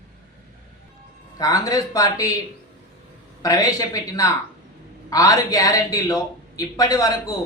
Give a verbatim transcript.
Congress party ప్రవేశపెట్టిన ఆరు గ్యారంటీల్లో ఇప్పటి వరకు